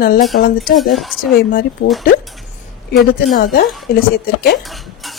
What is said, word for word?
நல்லா கலந்துட்டு அதை சிக்ஸ்டி ஃபைவ் மாதிரி போட்டு எடுத்து நான் அதை இதில் சேர்த்துருக்கேன்.